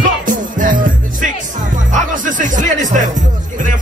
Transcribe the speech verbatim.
Come. Six. August the sixth, ladies, them.